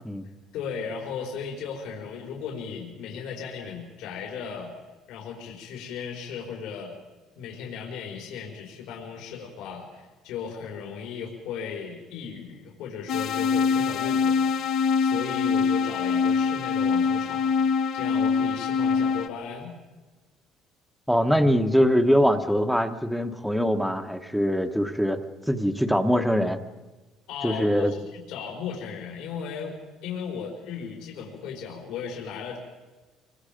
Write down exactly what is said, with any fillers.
嗯。对，然后所以就很容易，如果你每天在家里面宅着，然后只去实验室或者每天两点一线只去办公室的话，就很容易会抑郁，或者说就会缺少运动。所以我就找了一个室内的网球场，这样我可以释放一下多巴胺。哦，那你就是约网球的话，是跟朋友吗？还是就是自己去找陌生人？就哦，我是去找陌生人，因为因为我日语基本不会讲，我也是来了